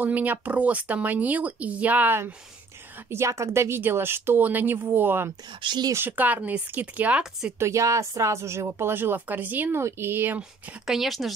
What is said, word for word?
Он меня просто манил, и я... Я когда видела, что на него шли шикарные скидки акций, то я сразу же его положила в корзину и, конечно же,